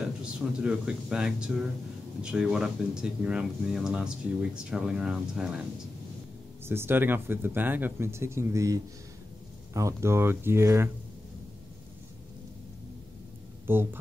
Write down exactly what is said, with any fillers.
I just wanted to do a quick bag tour and show you what I've been taking around with me in the last few weeks traveling around Thailand. So starting off with the bag, I've been taking the outdoor gear bull